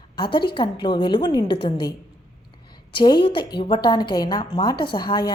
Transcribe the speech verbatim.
అతడి కంట్లో వెలుగు నిండుతుంది. చేయూత ఇవ్వటానికైనా, మాట సహాయానికి